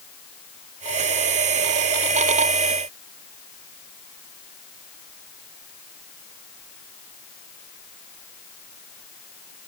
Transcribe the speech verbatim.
(no speech)